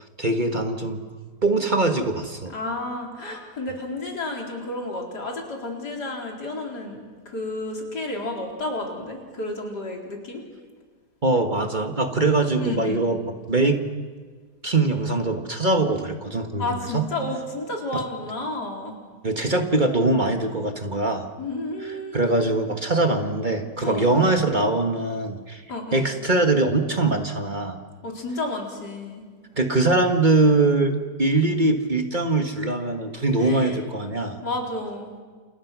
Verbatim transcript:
되게 나는 좀 뽕 차 가지고 봤어. 아 근데 반지장이 좀 그런 것 같아요. 아직도 반지장을 뛰어넘는 그 스케일의 영화가 없다고 하던데 그 정도의 느낌? 어, 맞아. 나 그래가지고 막 응응. 이거 막 메이킹 영상도 막 찾아보고 그랬거든, 그걸 아 보면서. 진짜? 오 진짜 좋아하는구나. 그 제작비가 너무 많이 들 것 같은 거야. 음. 그래가지고 막 찾아봤는데, 그 막 어어. 영화에서 나오는 어어. 엑스트라들이 엄청 많잖아. 어 진짜 많지. 근데 그 사람들 일일이 일당을 주려면 돈이 너무 많이 들 거 아니야. 맞아.